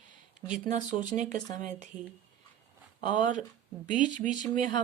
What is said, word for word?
जितना सोचने का समय थी। और बीच बीच में हम